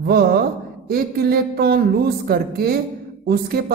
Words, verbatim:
वह एक electron lose करके उसके